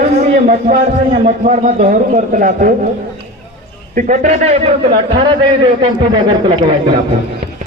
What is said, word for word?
ये मतवार से या मतवार में दोहरु करतला तो ती कतरा दे करतला अठारह दे दे तो बगर करतला